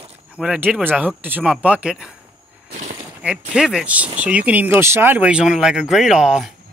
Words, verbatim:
what I did was I hooked it to my bucket. It pivots, so you can even go sideways on it like a great awl.